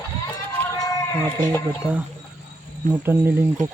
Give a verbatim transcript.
આપણે બધા ન્યૂટનની લિંકો